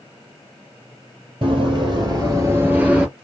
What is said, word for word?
(no speech)